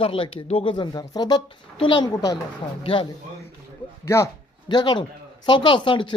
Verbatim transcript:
धरला की दोघं जण धरा. श्रद्धा तू लांब कुठं आलं? हां घ्या आले घ्या घ्या काढून सावकाश सांडचे